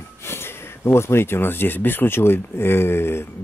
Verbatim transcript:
Вот смотрите, у нас здесь бесключевой, э,